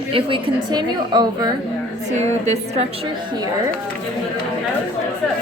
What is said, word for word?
If we continue over to this structure here,